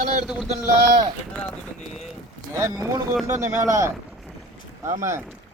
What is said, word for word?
எடுத்து கொடுத்தல மூணு கொண்டு வந்த மேல ஆமா